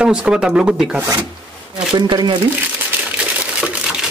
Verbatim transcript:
उसके बाद आप लोगों को दिखाता हूँ। ओपन करेंगे अभी।